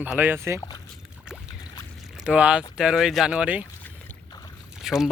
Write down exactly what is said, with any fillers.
ভালোই আছি। তো আজ তেরোই জানুয়ারি সোমবার।